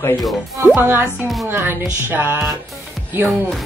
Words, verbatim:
kayo. Pangasim mga ano siya, yung